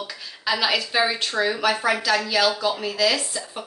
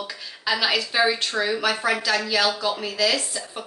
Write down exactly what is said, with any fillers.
and that is very true. My friend Danielle got me this for